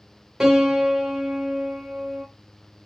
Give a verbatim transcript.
(no speech)